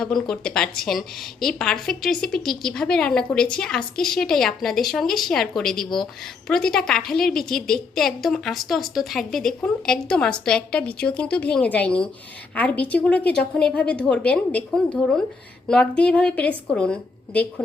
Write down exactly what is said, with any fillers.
উপস্থাপন করতে পারছেন। এই পারফেক্ট রেসিপিটি কিভাবে রান্না করেছি আজকে সেটাই আপনাদের সঙ্গে শেয়ার করে দিব। প্রতিটা কাঁঠালের বিচি দেখতে একদম আস্ত আস্ত থাকবে, দেখুন একদম আস্ত, একটা বিচিও কিন্তু ভেঙে যায়নি। আর বিচিগুলোকে যখন এভাবে ধরবেন, দেখুন ধরুন, নখ দিয়ে এভাবে প্রেস করুন, দেখুন